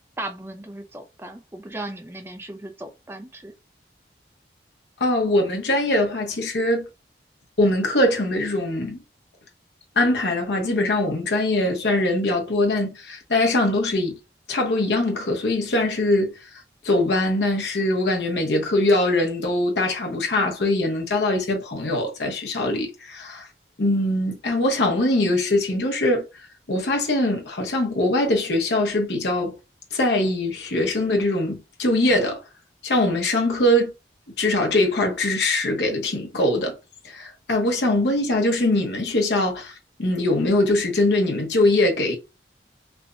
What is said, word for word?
大部分都是走班，我不知道你们那边是不是走班制。哦，我们专业的话，其实我们课程的这种安排的话，基本上我们专业虽然人比较多，但大家上的都是一差不多一样的课，所以虽然是走班，但是我感觉每节课遇到的人都大差不差，所以也能交到一些朋友在学校里。嗯，哎，我想问一个事情，就是我发现好像国外的学校是比较在意学生的这种就业的，像我们商科至少这一块儿支持给的挺够的。哎，我想问一下，就是你们学校，嗯，有没有就是针对你们就业给